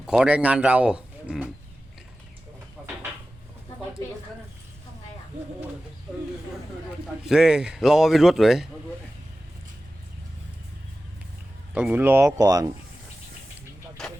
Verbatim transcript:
ขอแรงงานเราอืมเซ่รอวิรุธเลยต้องหนุนล้อก่อน